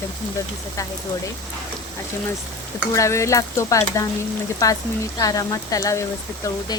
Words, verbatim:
एकदम सुंदर दिसत आहेत वडे असे मस्त. थोडा वेळ लागतो, पाच दहा मिनिट म्हणजे पाच मिनिट आरामात त्याला व्यवस्थित तळू द्यायचे.